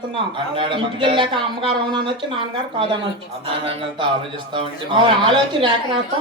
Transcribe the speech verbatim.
ఇంటికి వెళ్ళాక అమ్మగారు అవునొచ్చు, నాన్నగారు కాదనొచ్చు. ఆలోచి రేఖ రాస్తాం.